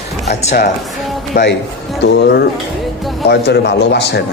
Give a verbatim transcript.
আচ্ছা ভাই, তোর হয়তো ভালোবাসে না।